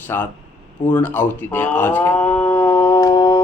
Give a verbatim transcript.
सात पूर्ण आहुती द्या आज घ्या.